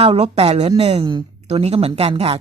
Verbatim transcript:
เก้าลบแปดเหลือหนึ่งตัวนี้ก็เหมือนกันค่ะ